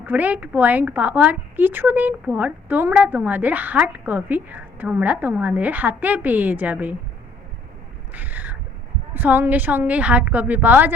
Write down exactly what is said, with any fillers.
Great point পাওয়ার কিছুদিন পর তোমরা তোমাদের হার্ড কপি তোমরা তোমাদের হাতে পেয়ে যাবে। সঙ্গে সঙ্গে হার্ড কপি পাওয়া